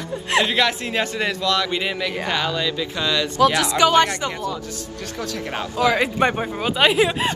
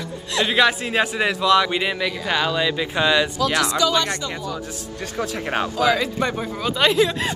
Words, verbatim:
If you guys seen yesterday's vlog, we didn't make yeah. it to L A because well, yeah, just go watch the vlog. Just, just go check it out. Or but... my boyfriend will tell you.